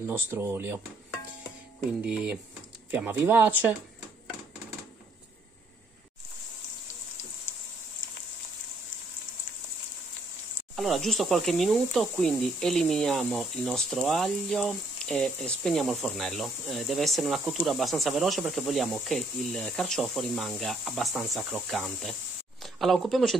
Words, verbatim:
il nostro olio. Quindi fiamma vivace. Allora, giusto qualche minuto, quindi eliminiamo il nostro aglio e spegniamo il fornello. Eh, deve essere una cottura abbastanza veloce perché vogliamo che il carciofo rimanga abbastanza croccante. Allora, occupiamoci